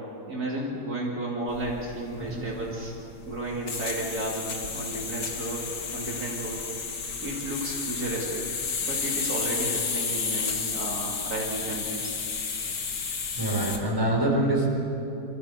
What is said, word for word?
Imagine going to a mall and seeing vegetables growing inside a glass on different floor on different row. It looks futuristic, but it is already happening in many uh, rising countries. Right. And another thing is